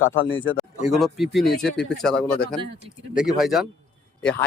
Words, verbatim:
কাঁঠাল নিয়েছে, এগুলো পিপি নিয়েছে, পিপির চারাগুলো দেখেন। দেখি ভাইজান, এই